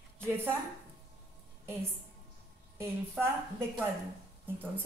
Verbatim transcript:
Re fa es el fa de cuadro. Entonces